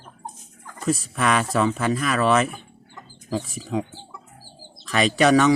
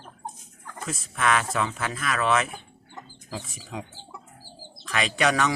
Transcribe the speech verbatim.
พฤษภาคมสองพันห้าร้อยหกสิบหกไข่เจ้าน้อง